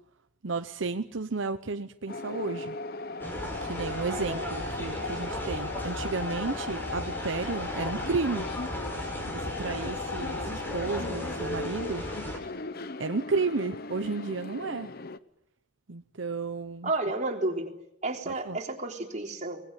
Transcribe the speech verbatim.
novecentos não é o que a gente pensa hoje. Que nem um exemplo que, que a gente tem. Antigamente, adultério era um crime. Você traísse sua esposa, seu marido, era um crime. Hoje em dia não é. Então... Olha, uma dúvida. Essa, essa Constituição